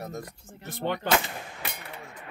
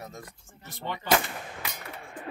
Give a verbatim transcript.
Just walk by.